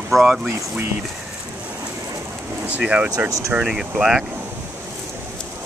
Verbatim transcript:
broadleaf weed. You can see how it starts turning it black.